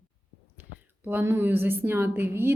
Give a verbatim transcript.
Планую засняти відео.